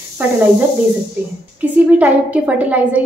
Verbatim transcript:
Fertiliser दे सकते हैं। किसी भी टाइप के फर्टिलाइज़र